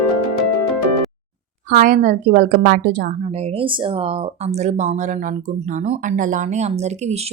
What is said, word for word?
Hi అందరికి, welcome back to Jahnavi diaries. అందరూ బాగున్నారని అనుకుంటున్నాను. అండ్ అలానే అందరికీ విష్